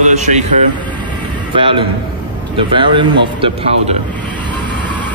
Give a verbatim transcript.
The shaker volume, the volume of the powder.